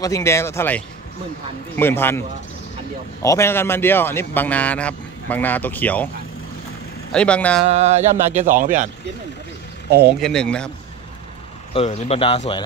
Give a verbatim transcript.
กระทิงแดงเท่าไหร่หมื่นพันหมื่นพันอ๋อแพงกันมันเดียวอันนี้บางนานะครับบางนาตัวเขียวอันนี้บางนาย่ำนาเกียร์สองครับพี่อ่านเกียร์หนึ่งครับพี่โอ้โหเกียร์หนึ่งนะครับเออนี่บางนาสวย